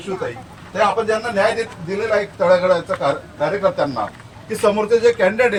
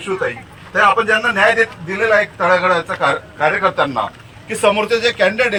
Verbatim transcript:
तर आपण ज्यांना न्याय दिलेला आहे तळागाळाच्या कार्यकर्त्यांना की समोरचे जे कॅन्डिडेट